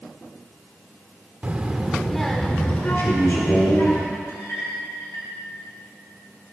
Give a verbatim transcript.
Choose hold.